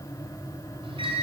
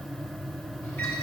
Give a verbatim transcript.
(no speech)